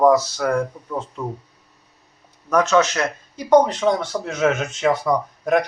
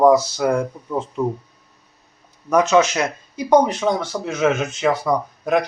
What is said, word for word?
Was po prostu na czasie i pomyślałem sobie, że rzecz jasna